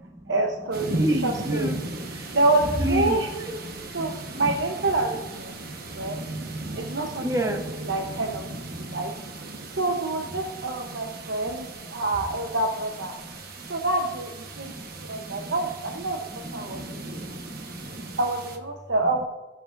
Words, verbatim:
Esther Chastain. There was me. So my mental health, right? It's not something yeah. like kind of like. So there was just uh, my friend, uh, elder brother. So that day, he came to my life. I know the person I was with. I was in hostel.